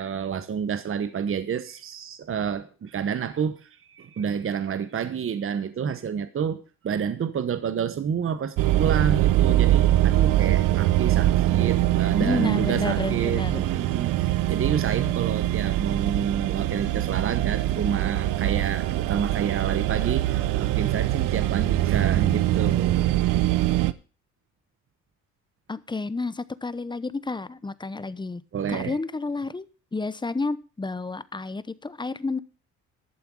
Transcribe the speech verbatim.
uh, langsung gas lari pagi aja. Uh, keadaan aku udah jarang lari pagi dan itu hasilnya tuh badan tuh pegel-pegel semua pas pulang gitu. Jadi aduh kayak kaki sakit uh, dan nah, juga betul, sakit. Betul. Jadi usahain kalau tiap mau aktivitas olahraga cuma kayak utama kayak lari pagi, mungkin saja tiap pagi gitu. Oke, nah satu kali lagi nih Kak, mau tanya lagi. Boleh. Kak Rian kalau lari biasanya bawa air itu air men